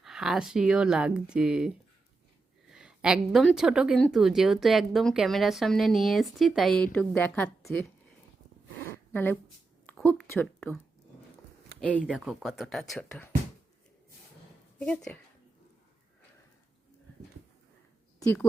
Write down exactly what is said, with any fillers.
হাসিও লাগছে। একদম ছোট, কিন্তু যেহেতু একদম ক্যামেরার সামনে নিয়ে এসেছি তাই এইটুক দেখাচ্ছে, নাহলে খুব ছোট্ট। এই দেখো কতটা ছোট, ঠিক আছে। চিকু